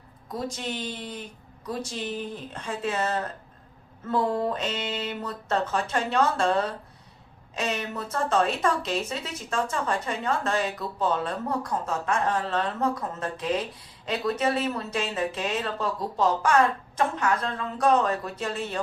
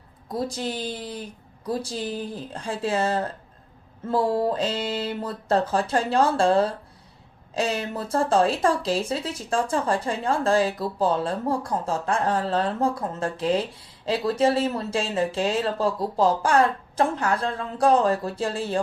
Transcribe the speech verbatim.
估计估计hay là mù e một tờ khó chơi nhón đỡ e một cho tỏi tao kỹ dưới tôi chỉ tao cho khó chơi nhón đỡ e cũng bỏ lỡ mua không tỏ ta lỡ mua không đỡ kỹ e cũng chơi li muốn chơi đỡ kỹ là bỏ cũng bỏ ba trong hạ ra rong go e cũng chơi li